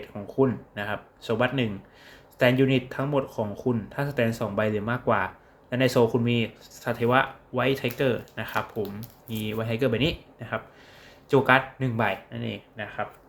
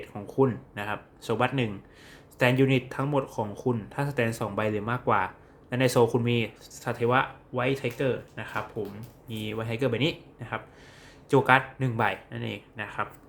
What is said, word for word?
ของคุณนะครับโซบัตหนึ่งสแตนยูนิตทั้งหมดของคุณถ้าสแตนสองใบหรือมากกว่าและในโซคุณมีสเทวะไวท์ไทเกอร์นะครับผมมีไวท์ไทเกอร์แบบนี้นะครับโจกัสหนึ่งใบนั่นเองนะครับ